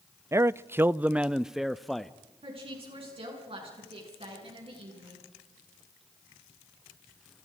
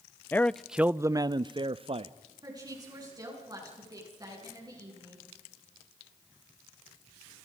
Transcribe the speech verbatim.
Eric killed the man in fair fight. Her cheeks were still flushed with the excitement of the evening.